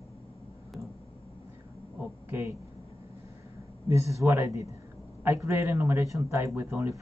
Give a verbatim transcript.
Okay, this is what I did. I created a enumeration type with only